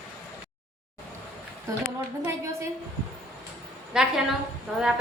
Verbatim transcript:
તો જો લોટ બંધાઈ ગયો છે ગાંઠિયાનો. તો હવે આપણે